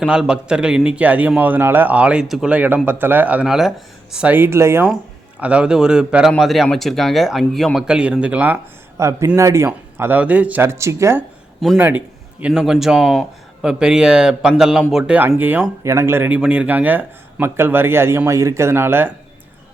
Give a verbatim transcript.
நாள் பக்தர்கள் எண்ணிக்கை அதிகமாவதுனால ஆலயத்துக்குள்ளே இடம் பத்தலை. அதனால் சைட்லேயும் அதாவது ஒரு பெற மாதிரி அமைச்சிருக்காங்க, அங்கேயும் மக்கள் இருந்துக்கலாம். பின்னாடியும் அதாவது சர்ச்சுக்கு முன்னாடி இன்னும் கொஞ்சம் பெரிய பந்தல்லாம் போட்டு அங்கேயும் இடங்களை ரெடி பண்ணியிருக்காங்க. மக்கள் வருகை அதிகமாக இருக்கிறதுனால